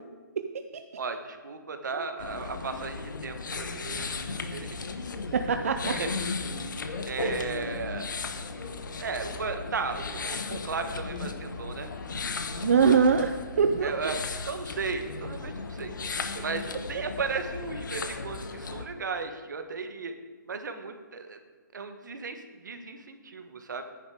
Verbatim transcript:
Ó, desculpa, tá? A, a passagem de tempo é... É, foi, tá, o Flávio também basquetou, né? Aham. Uhum. É, eu não sei, totalmente não sei. Mas nem aparecem uns de vez em quando que são legais, que eu até iria. Mas é muito, é um desincentivo, sabe?